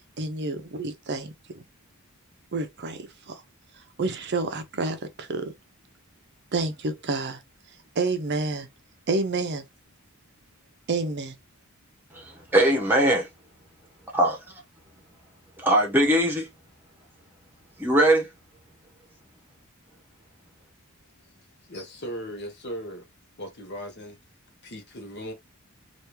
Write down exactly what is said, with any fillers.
in you. We thank you. We're grateful. We show our gratitude. Thank you, God. Amen. Amen. Amen. Amen. Uh, all right, Big Easy. You ready? Yes, sir. Yes, sir. Wealthy Rising. Peace to the room.